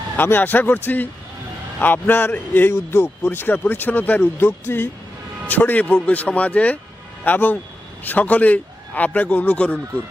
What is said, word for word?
আমি আশা করছি আপনার এই উদ্যোগ, পরিষ্কার পরিচ্ছন্নতার উদ্যোগটি ছড়িয়ে পড়বে সমাজে এবং সকলে আপনাকে অনুকরণ করবে।